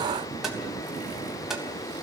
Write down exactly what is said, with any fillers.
(no speech)